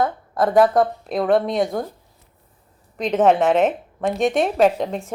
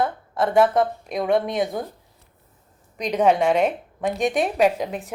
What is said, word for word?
अर्धा कप एवढं मी अजून पीठ घालणार आहे, म्हणजे ते बॅटर मिक्सर